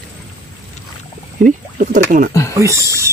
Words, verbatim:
Ini, lo putar kemana? Wis.